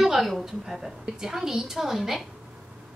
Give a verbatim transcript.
가격 오천팔백 원. 그치? 한 개 이천 원이네?